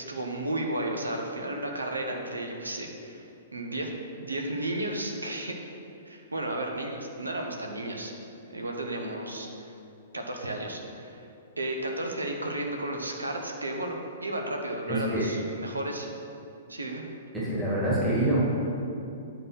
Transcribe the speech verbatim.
Estuvo muy guay, o sea, al final era una carrera entre, yo qué sé, diez diez niños que, bueno, a ver, niños, no éramos tan niños, igual tendríamos catorce años. Eh, catorce ahí corriendo con los scouts, que bueno, iban rápido, no Es eran que, los mejores. Sí, dime. es que la verdad es que ir a un